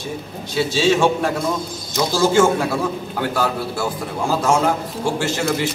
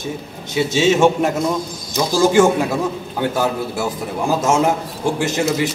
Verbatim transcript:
সে যেই হোক না কেন, যত লোকই হোক না কেন, আমি তার বিরুদ্ধে ব্যবস্থা নেব। আমার ধারণা খুব বেশি হলো বিশ